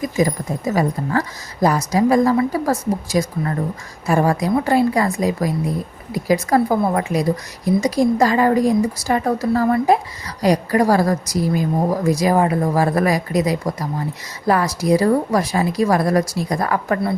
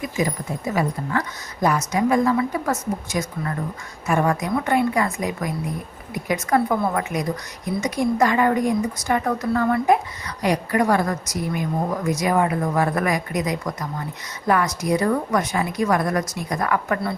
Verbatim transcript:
తిరుపతి అయితే వెళ్తున్నా. Last time వెళ్దామంటే బస్ బుక్ చేసుకున్నాడు, తర్వాత ఏమో ట్రైన్ క్యాన్సిల్ అయిపోయింది, టికెట్స్ కన్ఫర్మ్ అవ్వట్లేదు. ఇంతకీ ఇంత హడావిడిగా ఎందుకు స్టార్ట్ అవుతున్నామంటే ఎక్కడ వరద వచ్చి మేము విజయవాడలో వరదలో ఎక్కడ ఇదైపోతామో అని. లాస్ట్ ఇయర్ వర్షానికి వరదలు వచ్చినాయి కదా, అప్పటి నుంచి